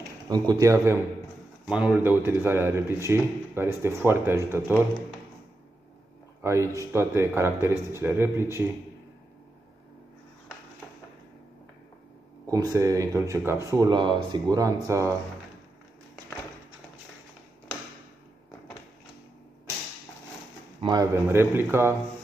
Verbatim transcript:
În cutie avem manualul de utilizare a replicii, care este foarte ajutător. Aici toate caracteristicile replicii, cum se introduce capsula, siguranța, mai avem replica,